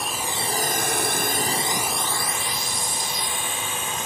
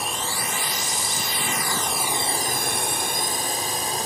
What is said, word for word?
(no speech)